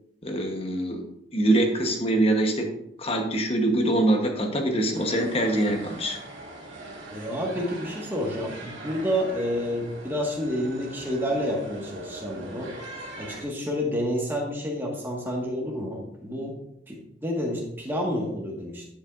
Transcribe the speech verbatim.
Eee, yürek kısmıydı ya da, işte, kalpti, şuydu buydu onları da katabilirsin. O senin tercihine kalmış. Eee, abi peki bir şey soracağım. Burada, eee, biraz şimdi elimdeki şeylerle yapmaya çalışacağım bunu. Açıkçası şöyle deneysel bir şey yapsam sence olur mu? Bu pi ne demiştin? Pilav mı oluyor demiştin?